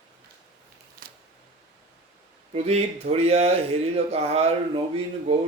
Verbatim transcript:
প্রদীপ ধরিয়া হেরিল তাহার নবীন গৌর